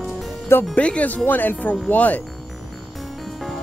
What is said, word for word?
The biggest one, and for what?